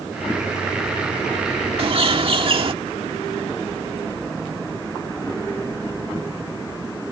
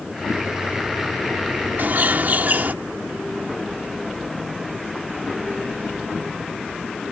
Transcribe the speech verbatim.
(no speech)